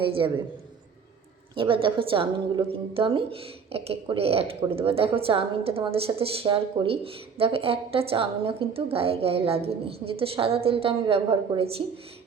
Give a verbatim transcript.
হয়ে যাবে। এবার দেখো চাউমিনগুলো কিন্তু আমি এক এক করে অ্যাড করে দেবো। দেখো চাউমিনটা তোমাদের সাথে শেয়ার করি। দেখো একটা চাউমিনও কিন্তু গায়ে গায়ে লাগেনি, যেহেতু সাদা তেলটা আমি ব্যবহার করেছি।